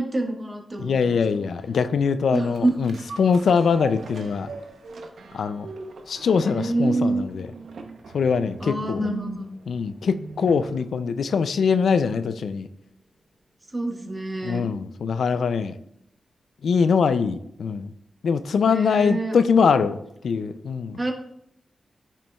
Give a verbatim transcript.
ってるのかなって思っいやいやいや、逆に言うと、あの、うん、スポンサー離れっていうのが、あの、視聴者がスポンサーなので、それはね、結構、うん、結構踏み込んで、で、しかも シーエム ないじゃない、途中に。そうですね。うん、そう、なかなかね、いいのはいい。うん。でも、つまんない時もあるっていう。うん。